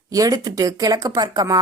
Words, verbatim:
எடுத்துட்டு கிழக்கு பக்கமா